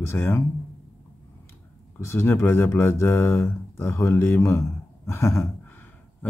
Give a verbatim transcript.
sayang, khususnya pelajar-pelajar tahun lima.